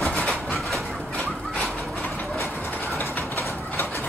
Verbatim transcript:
(no speech)